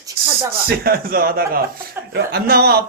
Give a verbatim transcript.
하다가 하다가 안 나와.